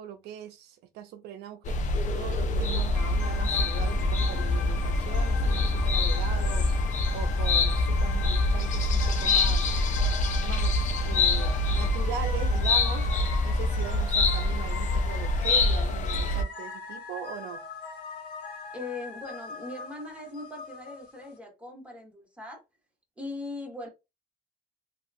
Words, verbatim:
lo que es, está súper en auge, todo lo que es una, una conservadora en cuanto a alimentación, si un azúcar agregado o con azúcares manizantes un poco más, más eh, naturales, digamos. No sé si van a usar también algún tipo de stevia, algún endulzante de ese tipo o no. Eh, bueno, mi hermana es muy partidaria de usar el Yacón para endulzar y bueno,